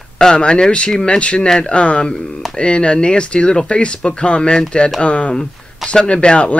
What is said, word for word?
Um, I know she mentioned that um, in a nasty little Facebook comment that um, something about